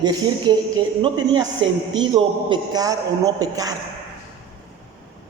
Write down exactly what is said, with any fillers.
decir que, que no tenía sentido pecar o no pecar.